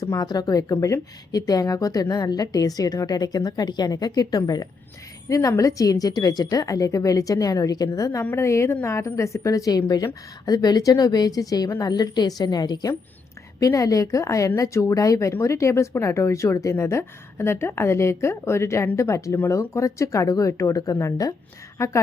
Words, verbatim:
മാത്രമൊക്കെ വെക്കുമ്പോഴും ഈ തേങ്ങാക്കൊത്ത് ഇടുന്നത് നല്ല ടേസ്റ്റ് കിട്ടും കേട്ടോ, ഇടയ്ക്കൊന്ന് കടിക്കാനൊക്കെ കിട്ടുമ്പോൾ. ഇനി നമ്മൾ ചീനിച്ചട്ടി വെച്ചിട്ട് അതിലേക്ക് വെളിച്ചെണ്ണയാണ് ഒഴിക്കുന്നത്. നമ്മുടെ ഏത് നാടൻ റെസിപ്പികൾ ചെയ്യുമ്പോഴും അത് വെളിച്ചെണ്ണ ഉപയോഗിച്ച് ചെയ്യുമ്പോൾ നല്ലൊരു ടേസ്റ്റ് തന്നെ ആയിരിക്കും. പിന്നെ അതിലേക്ക് ആ എണ്ണ ചൂടായി വരുമ്പോൾ ഒരു ടേബിൾ സ്പൂൺ ആട്ടോ ഒഴിച്ചു കൊടുത്തിരുന്നത്. എന്നിട്ട് അതിലേക്ക് ഒരു രണ്ട് വറ്റൽമുളകും കുറച്ച് കടുകും ഇട്ട് കൊടുക്കുന്നുണ്ട്. ആ